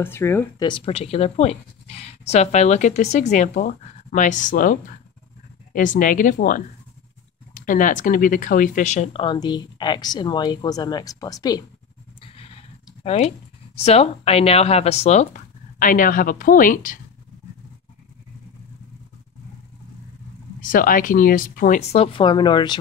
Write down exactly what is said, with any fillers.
through this particular point. So if I look at this example, my slope is negative one, and that's going to be the coefficient on the x and y equals mx plus b. All right, so I now have a slope, I now have a point, so I can use point slope form in order to